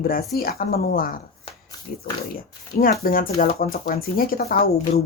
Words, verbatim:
vibrasi akan menular gitu loh ya. Ingat, dengan segala konsekuensinya kita tahu berhubungan